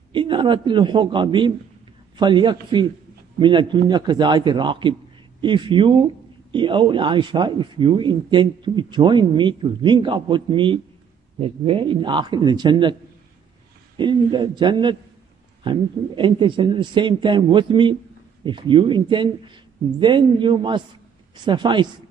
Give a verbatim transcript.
إن أردت الحقب فليكفي من الدنيا كزاد الراقب. If you, oh Aisha, if you intend to join me, to link up with me, that way in Akhir, in the Jannah, in the Jannah, I'm to enter Jannah at the same time with me. If you intend, then you must suffice